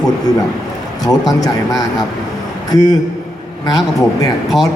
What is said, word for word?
คนคือแบบเขาตั้งใจมากครับคือน้ากับผมเนี่ยพอ